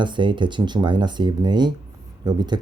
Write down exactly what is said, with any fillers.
a 대칭축 마이너스 이분의 이 요 밑에